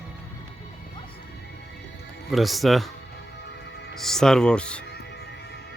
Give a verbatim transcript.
Burası da Star Wars